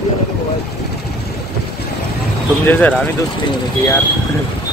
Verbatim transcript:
तुम जैसे रानी दोस्त नहीं होने की यार।